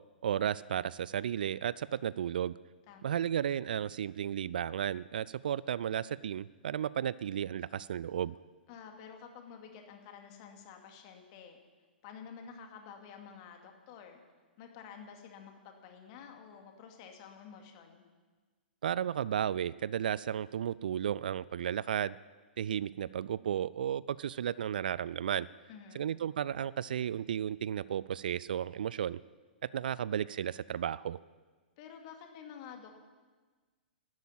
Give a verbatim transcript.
oras para sa sarili at sapat na tulog. Tama. Mahalaga rin ang simpleng libangan at suporta mula sa team para mapanatili ang lakas ng loob. Ah, pero kapag mabigat ang karanasan sa pasyente, paano naman nakakabawi ang mga doktor? May paraan ba sila makapagpahinga o maproseso ang emosyon? Para makabawi, kadalasang tumutulong ang paglalakad, tahimik na pag-upo o pagsusulat ng nararamdaman. Sa Mhm. ganitong paraan kasi unti-unting napoproseso ang emosyon at nakakabalik sila sa trabaho. Pero bakit may mga